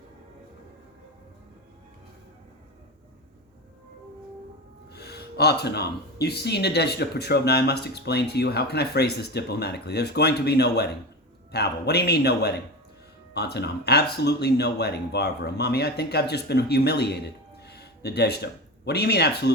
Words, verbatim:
Autonome. You see, Nadezhda Petrovna, I must explain to you, how can I phrase this diplomatically? There's going to be no wedding. Pavel, what do you mean no wedding? Autonome. Absolutely no wedding. Varvara. Mommy, I think I've just been humiliated. Nadezhda. What do you mean absolutely?